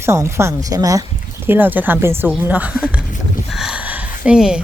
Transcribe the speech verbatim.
สองฝั่งใช่ไหมที่เราจะทำเป็นซุ้มเนาะนี่